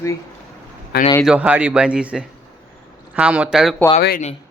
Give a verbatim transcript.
અને એ જો હાડી બાંધી છે. હામો તડકો આવે ને